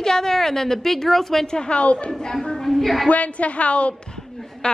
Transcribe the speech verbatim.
together, and then the big girls went to help, went to help